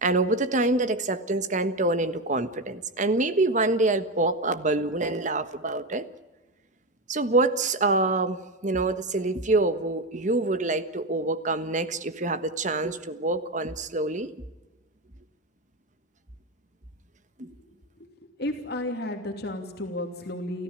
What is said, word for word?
And over the time, that acceptance can turn into confidence. And maybe one day I'll pop a balloon and laugh about it. So, what's um, you know the silly fear wo- you would like to overcome next if you have the chance to work on it slowly? If I had the chance to work slowly